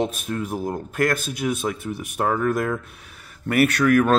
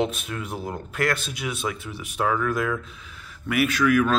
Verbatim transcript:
through the little passages, like through the starter there. Make sure you run